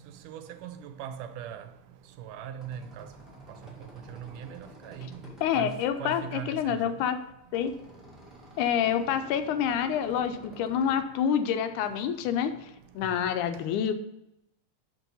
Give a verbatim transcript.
Se, se você conseguiu passar para sua área, né, no caso, passou um pouco de agronomia, é melhor ficar aí. É, pode, eu passei, aquele negócio, eu passei, é, eu passei para minha área, lógico que eu não atuo diretamente, né, na área agrícola,